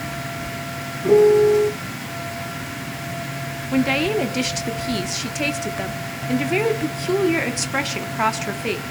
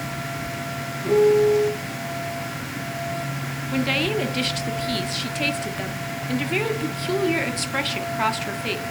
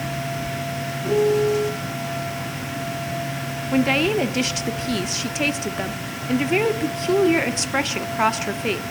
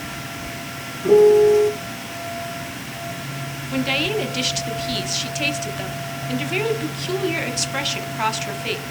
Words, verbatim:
When Diana dished the peas, she tasted them, and a very peculiar expression crossed her face.